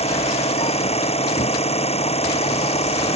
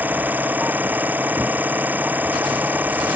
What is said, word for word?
(no speech)